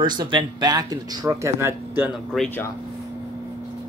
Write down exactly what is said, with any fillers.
First event back, and the truck has not done a great job.